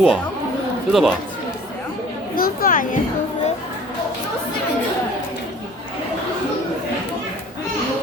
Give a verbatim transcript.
우와, 뜯어봐. 소스 아니야, 소스? 소스면